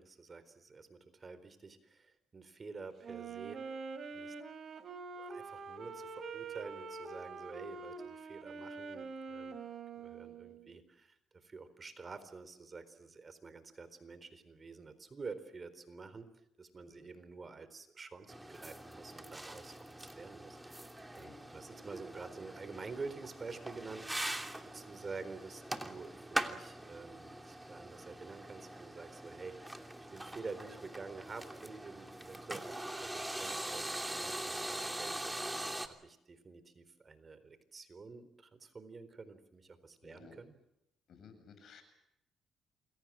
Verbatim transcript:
Was du sagst, ist erst mal total wichtig, 'n Fehler per se nicht einfach nur zu verurteilen und zu sagen so: „Hey, Leute, die Fehler machen, ähm, gehören irgendwie dafür auch bestraft“, sondern dass du sagst, dass es erst mal ganz klar zum menschlichen Wesen dazugehört, Fehler zu machen, dass man sie eben nur als Chance begreifen muss und daraus auch was lernen muss. Ähm, du hast jetzt mal so grad so 'n allgemeingültiges Beispiel genannt. Würdest du sagen, dass du für dich, ähm, dich da an was erinnern kannst, wo du sagst so: „Hey, den Fehler, den ich begangen habe, den habe ich definitiv eine Lektion transformieren können und für mich auch was lernen Mhm. können?“ Mhm, mhm.